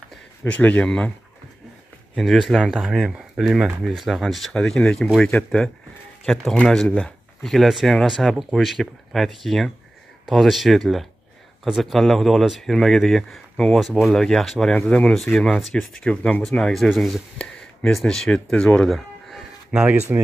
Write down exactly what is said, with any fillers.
ushlaganman. Endi veslarni taxminan bilmayman, veslar qancha chiqadi ekan, lekin bo'yi katta, katta xunajillar. Ikkalasi ham rosa qo'yishga payti kelgan, toza shvedlar. Qiziqqanlar xudo xolasa firmaga degan novosi bolalarga yaxshi variantida, bunisi germanskiy suti ko'pdan bo'lsa, nargisi o'zimizni местный shvedda zo'ridan. Nargisini